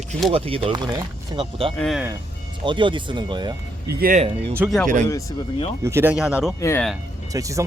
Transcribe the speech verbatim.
규모가 되게 넓으네 생각보다. 예. 어디 어디 쓰는 거예요? 이게 네, 저기하고 여기 쓰거든요. 이 계량기 하나로? 예. 저희 지성